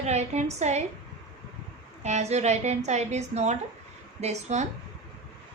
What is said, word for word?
right hand side, as your right hand side is not this one,